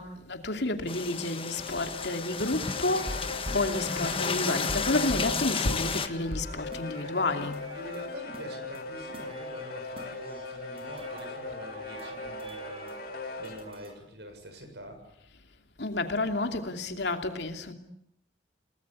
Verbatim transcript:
Tuo figlio predilige gli sport di gruppo o gli sport individuali? Da quello che mi hai detto mi sembra preferire gli sport individuali. Beh, però il nuoto è considerato, penso,